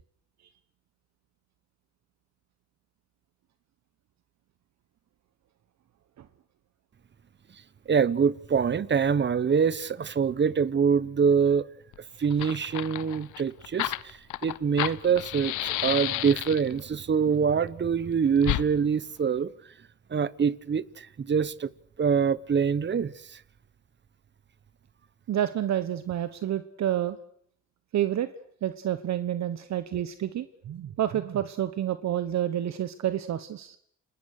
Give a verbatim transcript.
Yeah, good point. I am always forget about the finishing touches. It makes such a difference. So, what do you usually serve uh, it with? Just uh, plain rice? Jasmine rice is my absolute uh, favorite. It's uh, fragrant and slightly sticky, perfect for soaking up all the delicious curry sauces.